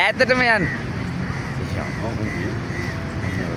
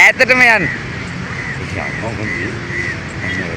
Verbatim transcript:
ඇත්තටම යන්න.